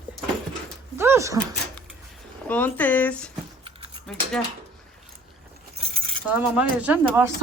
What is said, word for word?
Dur. Kontes. Bekle. Sana mama vereceğim de varsa.